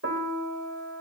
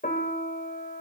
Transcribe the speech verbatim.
(no speech)